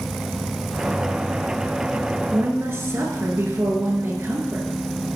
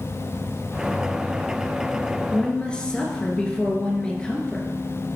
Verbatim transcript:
One must suffer before one may comfort.